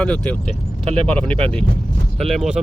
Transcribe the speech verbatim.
ਦੇ ਉੱਤੇ ਉੱਤੇ ਥੱਲੇ ਬਰਫ਼ ਨਹੀਂ ਪੈਂਦੀ, ਥੱਲੇ ਮੌਸਮ